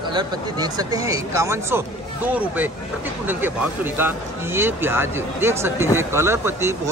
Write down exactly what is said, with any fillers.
Colour पत्ती देख सकते हैं इक्यावन सौ दो रुपए प्रति कुंटल के भाव से बिका। ये प्याज देख सकते हैं कलर पत्ती